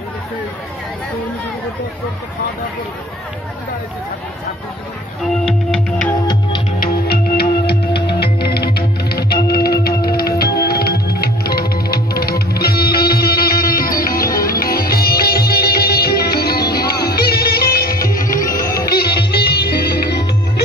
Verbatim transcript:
খাওয়া দাওয়া করবো